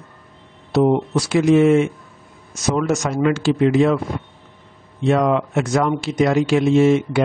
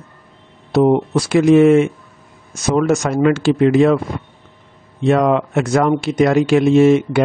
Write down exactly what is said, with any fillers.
तो उसके लिए सोल्ड असाइनमेंट की पीडीएफ या एग्ज़ाम की तैयारी के लिए